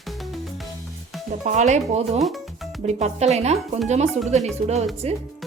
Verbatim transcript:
இந்த பாலே போதும். இப்படி பத்தலைன்னா கொஞ்சமாக சுடு தண்ணி சுட வச்சு